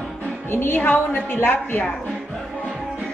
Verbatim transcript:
Inihaw na tilapia.